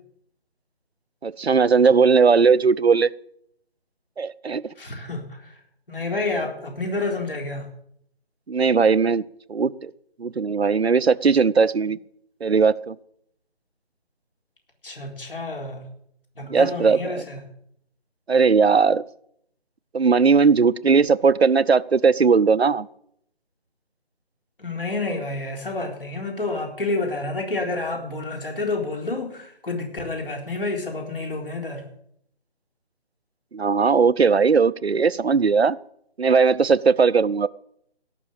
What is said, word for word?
अच्छा मैसेंजर बोलने वाले हो, झूठ बोले। नहीं भाई, आप अपनी तरह समझा क्या? नहीं भाई, मैं झूठ झूठ नहीं भाई, मैं भी सच्ची चुनता इसमें भी, पहली बात तो। अच्छा अच्छा, लगता यस तो नहीं है ब्रदर। वैसे। अरे यार, तुम मनी मन झूठ के लिए सपोर्ट करना चाहते हो तो ऐसे ही बोल दो ना। नहीं नहीं भाई, ऐसा बात नहीं है, मैं तो आपके लिए बता रहा था कि अगर आप बोलना चाहते हो तो बोल दो। कोई दिक्कत वाली बात नहीं भाई, सब अपने ही लोग हैं इधर। हाँ हाँ, ओके भाई, ओके, समझ गया। नहीं भाई, मैं तो सच प्रेफर करूंगा।